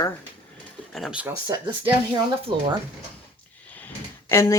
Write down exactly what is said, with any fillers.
And I'm just going to set this down here on the floor. And